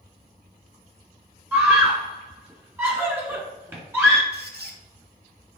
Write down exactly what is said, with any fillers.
(no speech)